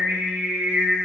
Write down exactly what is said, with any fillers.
Three.